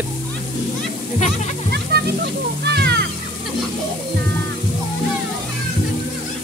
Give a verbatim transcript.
Nakasakit po ka!